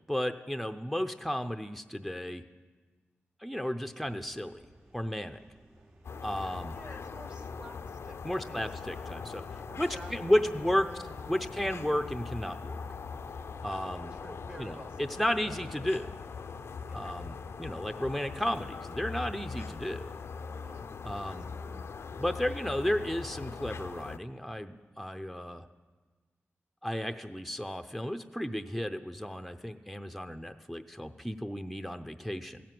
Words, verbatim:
But, you know, most comedies today, you know, are just kind of silly or manic. Um, more slapstick type stuff, which which works, which can work and cannot work. Um, you know, it's not easy to do. Um, you know, like romantic comedies, they're not easy to do. Um, but there, you know, there is some clever writing. I I uh, I actually saw a film. It was a pretty big hit. It was on, I think, Amazon or Netflix, called People We Meet on Vacation.